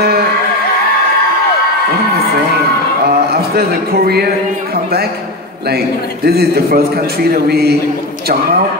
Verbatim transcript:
What am I saying? Uh, after the Korea comeback, like this is the first country that we jump out.